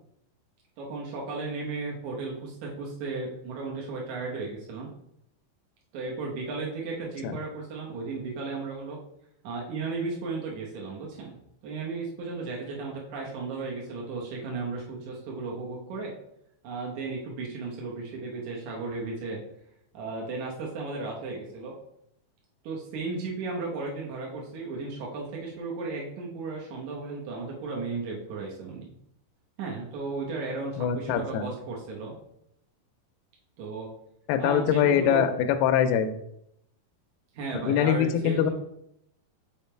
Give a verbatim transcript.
তখন সকালে নেমে হোটেল খুঁজতে খুঁজতে মোটামুটি সবাই টায়ার্ড হয়ে গেছিলাম। তো এরপর বিকালের দিকে একটা জিপ ভাড়া করছিলাম। ওই দিন বিকালে আমরা হলো ইনানি বিচ পর্যন্ত গেছিলাম, বুঝছেন। তো ইনানি বিচ পর্যন্ত যেতে যেতে আমাদের প্রায় সন্ধ্যা হয়ে গেছিল। তো সেখানে আমরা সূর্যাস্তগুলো উপভোগ করে দেন একটু বৃষ্টি নামছিল, বৃষ্টিতে ভিজে, সাগরে ভিজে, দেন আস্তে আস্তে আমাদের রাত হয়ে গেছিল। তো সেম জিপি আমরা পরের দিন ভাড়া করছি। ওই দিন সকাল থেকে শুরু করে একদম পুরো সন্ধ্যা পর্যন্ত আমাদের পুরো মেইন ড্রাইভ করাইছে উনি। হ্যাঁ, তো ওইটার অ্যারাউন্ড ছাব্বিশ টাকা কস্ট পড়ছিল। তো হ্যাঁ, তাহলে তো ভাই এটা এটা করাই যায়। হ্যাঁ, ইনানি বিচে কিন্তু